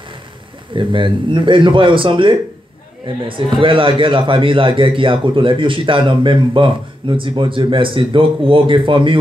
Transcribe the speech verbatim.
Amen. Et nous pas ressembler? Amen. C'est frère la guerre, la famille la guerre qui est à côté. Et puis, au chita dans le même banc, nous disons, bon Dieu, merci. Donc, ou au famille,